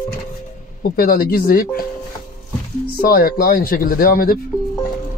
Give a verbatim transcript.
Bu pedali gizleyip sağ ayakla aynı şekilde devam edip